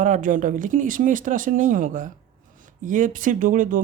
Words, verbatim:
और आठ जॉइंट होगी, लेकिन इसमें इस तरह से नहीं होगा। ये सिर्फ दो गुणे दो